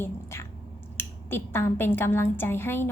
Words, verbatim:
ค่ะติดตามเป็นกำลังใจให้